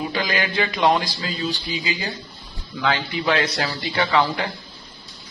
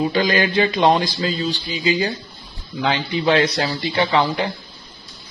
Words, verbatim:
Total air jet lawn इसमें use की गई है नाइन्टी बाई सेवेंटी का काउंट है।